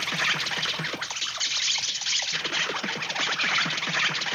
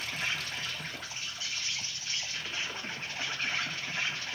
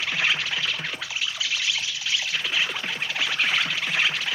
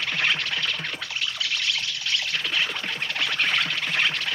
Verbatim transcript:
(no speech)